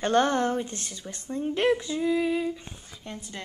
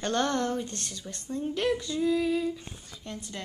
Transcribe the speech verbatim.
Hello, this is Whistling Dixie, and today